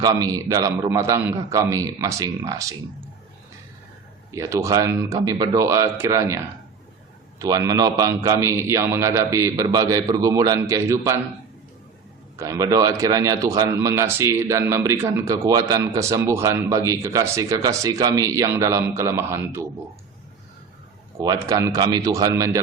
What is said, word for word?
kami dalam rumah tangga kami masing-masing. Ya Tuhan, kami berdoa kiranya Tuhan menopang kami yang menghadapi berbagai pergumulan kehidupan. Kami berdoa kiranya Tuhan mengasihi dan memberikan kekuatan kesembuhan bagi kekasih-kekasih kami yang dalam kelemahan tubuh. Kuatkan kami Tuhan menjalankan